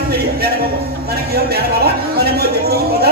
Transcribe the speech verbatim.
Biar bawa, mana kira biar bawa, mana mau jemput